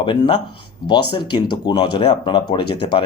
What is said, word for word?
হবেন না, বসের কিন্তু কুনজরে আপনারা পড়ে যেতে পারেন।